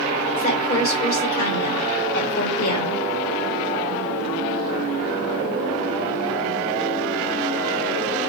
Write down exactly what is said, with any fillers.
Set course for Sikandia at four p m